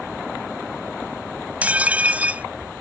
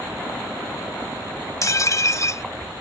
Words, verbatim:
(no speech)